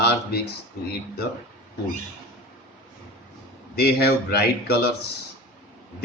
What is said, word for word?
large beaks to eat the food. They have bright colors.